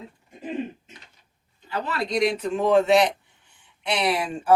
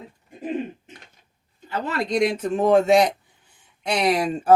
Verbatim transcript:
I want to get into more of that. And